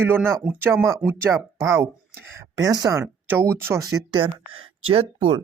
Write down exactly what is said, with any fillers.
કિલોના ઊંચામાં ઊંચા ભાવ ભેંસાણ ચૌદસો સિત્તેર, જેતપુર